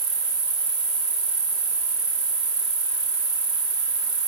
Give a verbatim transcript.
(no speech)